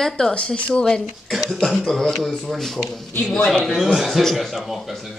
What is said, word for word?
Gatos se suben. Tanto los gatos se suben y comen. Y mueren.